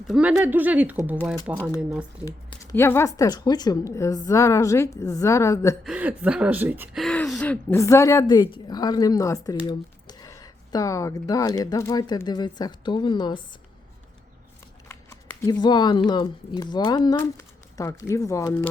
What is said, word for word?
В мене дуже рідко буває поганий настрій. Я вас теж хочу заражити, зараз, заражити, зарядити гарним настроєм. Так, далі, давайте дивитися, хто в нас. Іванна. Іванна. Так, Іванна.